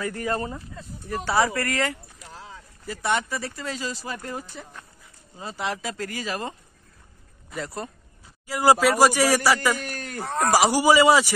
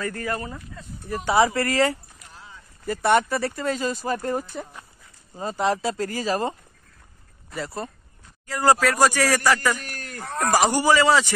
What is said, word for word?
বাড়ি দিয়ে যাবো না, এই যে তার পেরিয়ে যে তারটা দেখতে পেয়েছো সবাই পেরোচ্ছে, তারটা পেরিয়ে যাব। দেখো এগুলো পের করছে এই যে তারটা বাহু বলে মাছ।